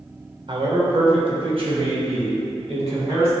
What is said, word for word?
However perfect the picture may be, in comparison